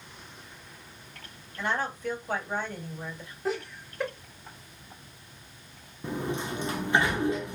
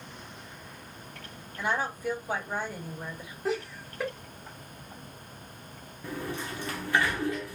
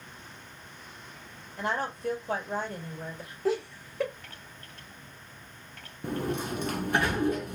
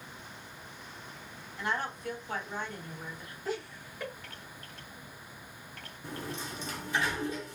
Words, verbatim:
And I don't feel quite right anywhere.